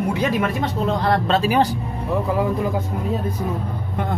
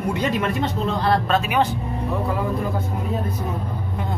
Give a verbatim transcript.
Kemudian di mana sih Mas kalau alat berat ini Mas? Oh, kalau untuk lokasi kemudiannya di sini.